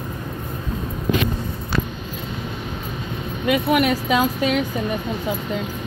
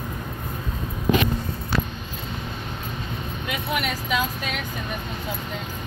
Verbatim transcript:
This one is downstairs and this one's upstairs.